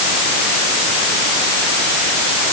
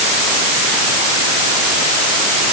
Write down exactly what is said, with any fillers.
(no speech)